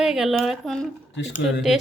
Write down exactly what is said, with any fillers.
হয়ে গেল, এখন টেস্ট